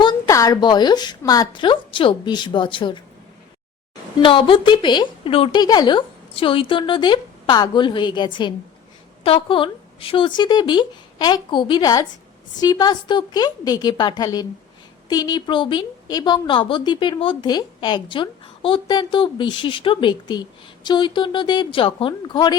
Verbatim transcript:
এখন তার বয়স মাত্র চব্বিশ বছর। নবদ্বীপে রটে গেল চৈতন্যদেব পাগল হয়ে গেছেন। তখন শচীদেবী এক কবিরাজ শ্রীবাস্তবকে ডেকে পাঠালেন। তিনি প্রবীণ এবং নবদ্বীপের মধ্যে একজন অত্যন্ত বিশিষ্ট ব্যক্তি। চৈতন্যদেব যখন ঘরে